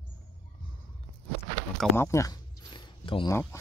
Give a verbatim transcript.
Câu móc nha, câu móc.